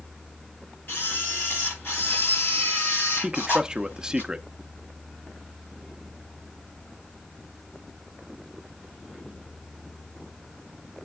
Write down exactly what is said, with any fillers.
He could trust her with the secret.